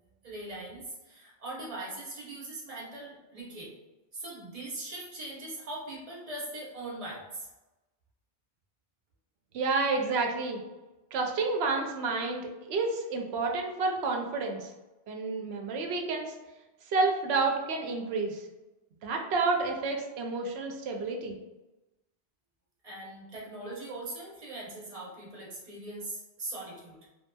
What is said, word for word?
reliance on devices reduces mental decay. So, this shift changes how people trust their own minds. Yeah, exactly. Trusting one's mind is important for confidence. When memory weakens, self doubt can increase. That doubt affects emotional stability. And technology also influences how people experience solitude.